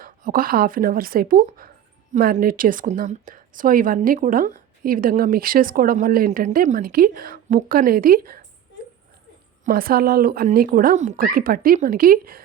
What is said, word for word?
ఒక half an hour సేపు marinate చేసుకుందాం. సో ఇవన్నీ కూడా ఈ విధంగా మిక్స్ చేసుకోవడం వల్ల ఏంటంటే మనకి ముక్క అనేది మసాలాలు అన్నీ కూడా ముక్కకి పట్టి మనకి